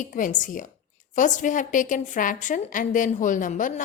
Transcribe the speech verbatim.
sequence here. First we have taken fraction and then whole number. Now